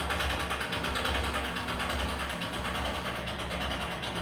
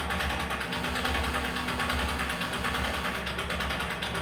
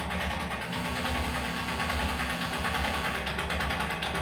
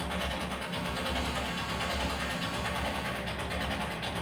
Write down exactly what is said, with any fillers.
(no speech)